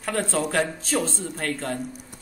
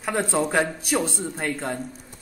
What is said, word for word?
它的轴根就是胚根。